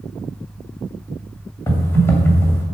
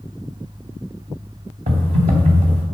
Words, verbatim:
(no speech)